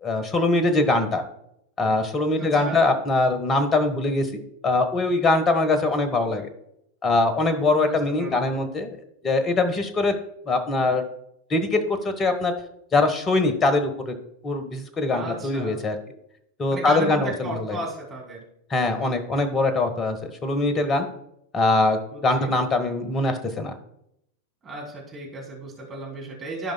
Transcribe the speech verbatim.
আ ষোল মিনিটের যে গানটা, আ ষোল মিনিটের আচ্ছা। গানটা আপনার নামটা আমি ভুলে গেছি। আ ওই, ওই গানটা আমার কাছে অনেক ভালো লাগে। আ অনেক বড় একটা বুঝতে মিনিং পারলাম। গানের মধ্যে। যে এটা বিশেষ করে আপনার ডেডিকেট করছে হচ্ছে আপনার যারা সৈনিক তাদের উপরে উপর বিশেষ করে গানটা তৈরি আচ্ছা। হয়েছে আরকি। তো মানে তাদের গানের গানটা মধ্যে আমার একটা কাছে ভালো অর্থ লাগে। আছে তাদের। হ্যাঁ, অনেক, অনেক বড় একটা অর্থ আছে। ষোল মিনিটের গান। আ গানটার বুঝছি। নামটা আমি মনে আসতেছে না। আচ্ছা ঠিক আছে বুঝতে পারলাম বিষয়টা। এই যে